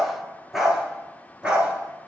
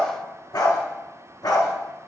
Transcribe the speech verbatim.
(no speech)